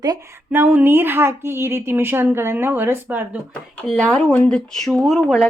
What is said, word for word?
ನಾವು ನೀರು ಹಾಕಿ ಈ ರೀತಿ ಮಿಶ್ರಣಗಳನ್ನು ಒರೆಸಬಾರ್ದು. ಎಲ್ಲರೂ ಒಂದು ಚೂರು ಒಳಗೆ